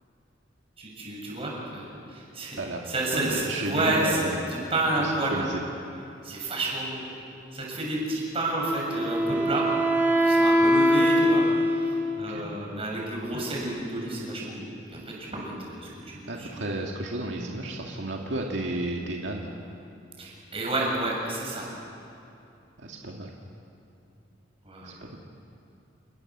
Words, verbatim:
Tu tu tu vois? Heu, c'est Bah, ça ça ouais, c chez ouais, nous, c'est du pain à la poêle. industrialisé. C'est vachement bon. Ça te fait des petits pains, en fait, heu, un peu plats, qui sont un peu levés, tu vois? Heu, mais avec le gros sel et l'huile d'olive, c'est vachement bon. Et après, tu peux mettre, heu, ce que tu veux Ah, dessus. d'après ce que je vois dans les images, ça ressemble un peu à des des nanes. Et ouais, ouais, c'est ça. Ah, c'est pas mal. Ouais, C'est ouais. pas mal.